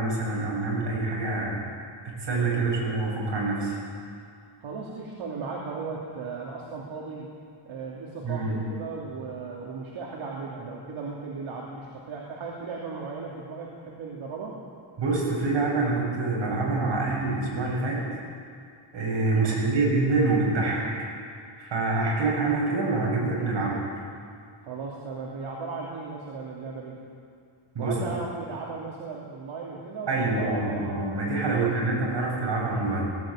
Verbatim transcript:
مثلًا أو نعمل أي حاجة أتسلى كده شوية وأفُك عن نفسي. خلاص قشطة، أنا معاك أهوّة، أنا أصلًا فاضي، آآ لسه صاحي إمم. وكده و ومش لاقي حاجة أعملها، لو كده ممكن نلعب قشطة. في في ح في لعبة معيّنة في دماغك تحب نجرّبها؟ بُص، في لعبة أنا كنت بالعبها مع أهلي الأسبوع اللي فات، آآ مسلية جدًا وبتضحّك، فهاحكي لك عنها كده ولو عجبتك نلعبها. خلاص تمام، هي عبارة عن إيه مثلًا اللعبة دي؟ وهل بُص نعرف نلعبها مثلًا أونلاين وكده أيوه والّا آه، آه، آه، ما دي حلاوتها إن أنت تعرف تلعبها أونلاين.